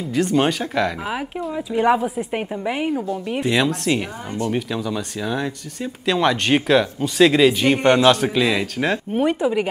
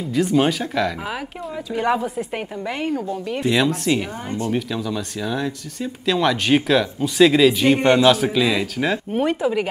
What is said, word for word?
desmancha a carne. Ah, que ótimo. E lá vocês têm também no Bom Bife? Temos sim, no Bom Bife temos amaciantes. Sempre tem uma dica, um segredinho, segredinho para o nosso cliente, né? Muito obrigada.